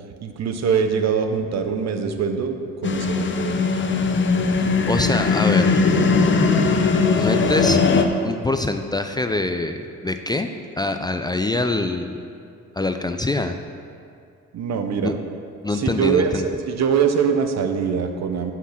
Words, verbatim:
Incluso he llegado a juntar un mes de sueldo con ese dinero. O sea, a ver, metes un porcentaje de, ¿de qué? A- a- ahí al, a la alcancía. No, mira, No, no si yo entendí, no voy a entendí. hacer, si yo voy a hacer una salida con, am-